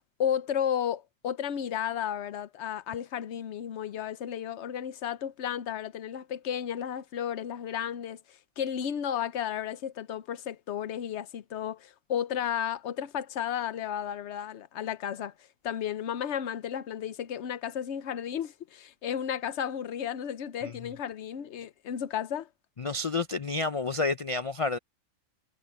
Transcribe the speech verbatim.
otro, otra mirada, ¿verdad? A- al jardín mismo. Yo a veces le digo, organiza tus plantas, ¿verdad? Tener las pequeñas, las de flores, las grandes. Qué lindo va a quedar, ¿verdad? Si está todo por sectores y así todo. Otra, otra fachada le va a dar, ¿verdad? A la, a la casa. También, mamá es amante de las plantas. Dice que una casa sin jardín es una casa aburrida. No sé si ustedes tienen Ujú. jardín eh, en su casa. Nosotros teníamos, vos sabés, teníamos jardín.